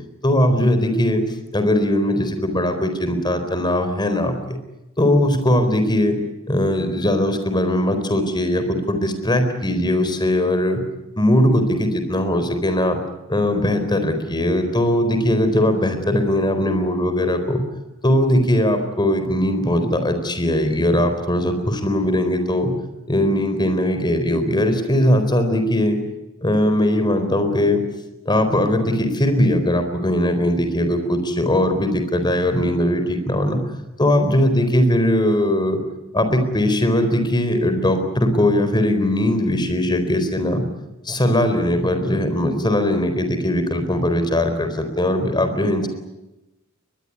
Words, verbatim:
तो आप जो है देखिए अगर जीवन में जैसे कोई बड़ा कोई चिंता, तनाव है ना आपके, तो उसको आप देखिए अ, ज़्यादा उसके बारे में मत सोचिए या खुद को डिस्ट्रैक्ट कीजिए उससे और मूड को देखिए जितना हो सके ना अ, बेहतर रखिए। तो देखिए अगर जब आप बेहतर रखेंगे ना अपने मूड वगैरह को, तो देखिए आपको एक नींद बहुत ज़्यादा अच्छी आएगी और आप थोड़ा-सा खुशनुमा भी रहेंगे तो अ, नींद कहीं न कहीं गहरी होगी। और इसके साथ-साथ देखिए अ, मैं ये मानता हूँ कि आप अगर देखिए फिर भी अगर आपको कहीं न कहीं देखिए अगर कुछ और भी दिक्कत आए और नींद अभी ठीक ना हो ना, तो आप जो है देखिए फिर अ, आप एक पेशेवर देखिए डॉक्टर को या फिर एक नींद विशेषज्ञ से ना सलाह लेने पर जो है म सलाह लेने के देखिए विकल्पों पर विचार कर सकते हैं और आप जो है इन